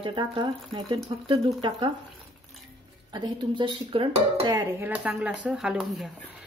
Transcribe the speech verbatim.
टाका, नाहीतर फक्त दूध टाका. आता हे तुमचं शिकरण तयार आहे. ह्याला चांगलं असं हलवून घ्या.